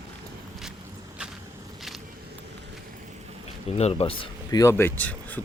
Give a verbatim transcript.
இன்னொரு bus Pio beach.